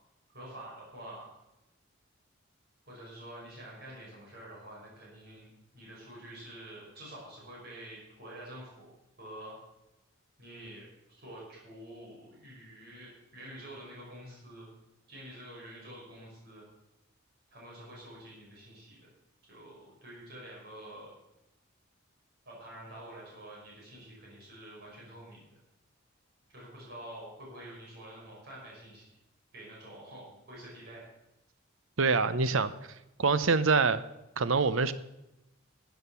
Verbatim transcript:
合法的话，或者是说你想干点什么事儿的话，那肯定你的数据是至少是会被国家政府和你所处于元宇宙的那个公司，建立这个元宇宙的公司，他们是会收集你的信息的。就对于这两个呃庞然大物来说，你的信息肯定是完全透明的，就是不知道会不会有你说的那种贩卖信息，给那种灰色地带。对啊，你想，光现在可能我们